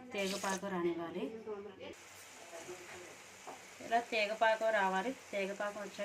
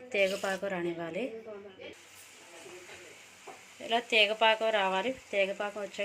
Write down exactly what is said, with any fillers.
తీగపాకు రానివ్వాలి. ఇలా తీగపాకు రావాలి. తీగపాకు వచ్చాక